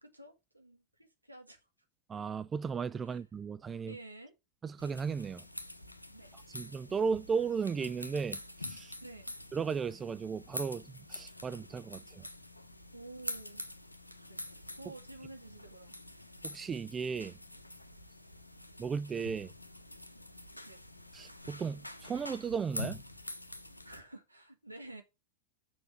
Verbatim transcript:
그쵸? 좀 크리스피하죠. 아, 버터가 많이 들어가니까 뭐 당연히 예. 바삭하긴 하겠네요. 네. 지금 좀 떠오르, 떠오르는 게 있는데 네. 여러 가지가 있어가지고 바로 말을 못할 것 같아요. 오. 네. 더 질문해 주시죠, 그럼. 혹시 이게 먹을 때 네. 보통 손으로 뜯어 먹나요? 네.